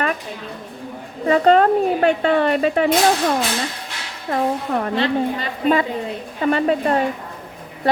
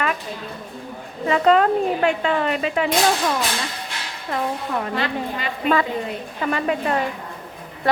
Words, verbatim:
แล้วก็มีใบเตยใบเตยนี่เราห่อนะเราห่อนิดนึงมัดทำมัดใบเตย